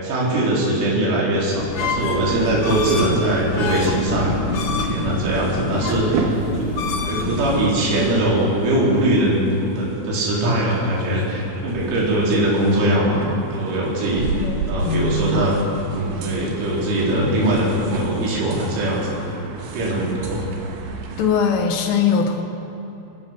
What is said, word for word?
家具的时间越来越少，但是我们现在都只能在微信上填了这样子，但是回不到以前那种无忧无虑的的的时代了，感觉每个人都有自己的工作要忙，都有自己呃，比如说他会都有自己的另外的朋友一起玩这样子，变得很多。对，深有同